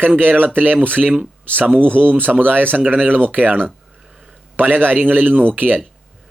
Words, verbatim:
തെക്കൻ കേരളത്തിലെ മുസ്ലിം സമൂഹവും സമുദായ സംഘടനകളുമൊക്കെയാണ് പല കാര്യങ്ങളിലും നോക്കിയാൽ